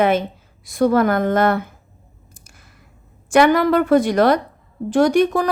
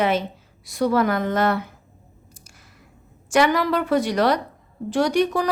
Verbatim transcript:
সুবহানাল্লাহ। চার নম্বর ফজিলত, যদি কোনো